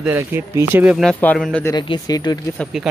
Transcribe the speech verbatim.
दे रखी है, पीछे भी अपने पास पावर विंडो दे रखी है, सीट वीट की सबकी